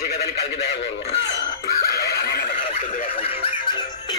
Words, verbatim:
ঠিক আছে, তাহলে কালকে দেখা করবো। আমার মাথা খারাপ করতে পারবো।